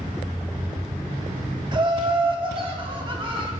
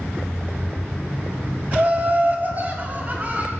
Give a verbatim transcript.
(no speech)